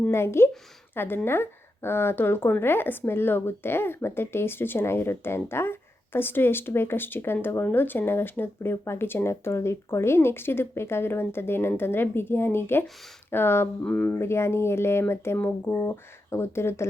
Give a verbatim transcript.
ಚೆನ್ನಾಗಿ ಅದನ್ನು ತೊಳ್ಕೊಂಡ್ರೆ ಸ್ಮೆಲ್ ಹೋಗುತ್ತೆ ಮತ್ತು ಟೇಸ್ಟು ಚೆನ್ನಾಗಿರುತ್ತೆ ಅಂತ. ಫಸ್ಟು ಎಷ್ಟು ಬೇಕಷ್ಟು ಚಿಕನ್ ತೊಗೊಂಡು ಚೆನ್ನಾಗಿ ಅರಿಶಿನದ ಪುಡಿ ಉಪ್ಪಾಕಿ ಚೆನ್ನಾಗಿ ತೊಳೆದು ಇಟ್ಕೊಳ್ಳಿ. ನೆಕ್ಸ್ಟ್ ಇದಕ್ಕೆ ಬೇಕಾಗಿರುವಂಥದ್ದು ಏನಂತಂದರೆ ಬಿರಿಯಾನಿಗೆ ಬಿರಿಯಾನಿ ಎಲೆ ಮತ್ತು ಮೊಗ್ಗು ಗೊತ್ತಿರುತ್ತಲ್ಲ